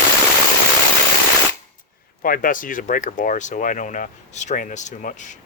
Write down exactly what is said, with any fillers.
Probably best to use a breaker bar so I don't uh, strain this too much.